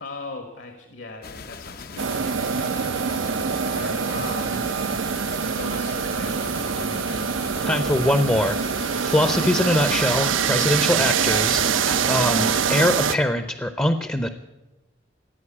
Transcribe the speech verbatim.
Oh, actually, yeah, that sounds good. Time for one more. Philosophies in a nutshell, presidential actors, um, heir apparent, or Unk in the